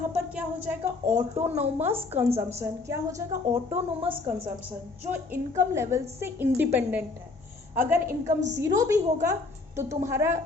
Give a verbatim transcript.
यहाँ पर क्या हो जाएगा, ऑटोनोमस कंजम्पशन। क्या हो जाएगा, ऑटोनोमस कंजम्पशन, जो इनकम लेवल से इंडिपेंडेंट है। अगर इनकम जीरो भी होगा तो तुम्हारा